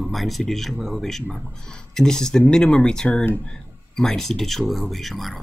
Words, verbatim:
minus the digital elevation model. And this is the minimum return minus the digital elevation model.